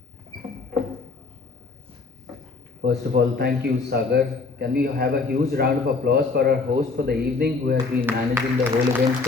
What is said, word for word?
First of all, thank you, Sagar. Can we have a huge round of applause for our host for the evening, who has been managing the whole event